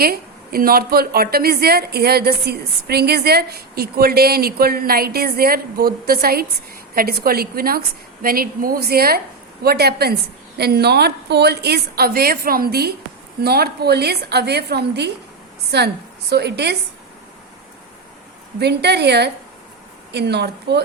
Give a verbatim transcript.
Okay, in North Pole autumn is there, here the spring is there, equal day and equal night is there, both the sides, that is called equinox. When it moves here, what happens? The North Pole is away from the North Pole is away from the sun, so it is winter here in North Pole.